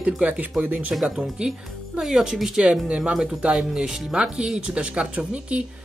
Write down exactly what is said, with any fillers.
tylko jakieś pojedyncze gatunki. No i oczywiście mamy tutaj ślimaki, czy też karczowniki.